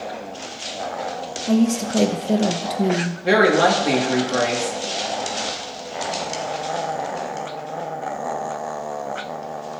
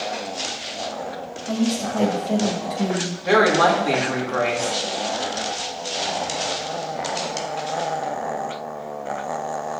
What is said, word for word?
I used to play the fiddle between them. Very likely, agreed Grace.